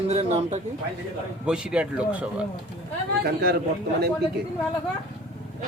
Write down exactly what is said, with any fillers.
কেন্দ্রের নামটা কি? বসিরহাট লোকসভা। এখানকার বর্তমান এমপি কে?